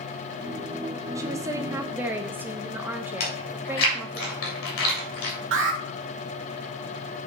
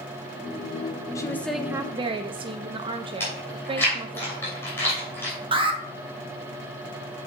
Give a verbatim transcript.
She was sitting half buried, it seemed, in the armchair, her face muffled.